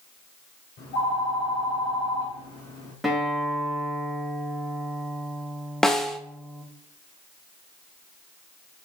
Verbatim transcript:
(no speech)